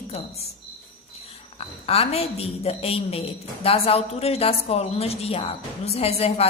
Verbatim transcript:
gigantes. À medida em metro das alturas das colunas de água nos reservatórios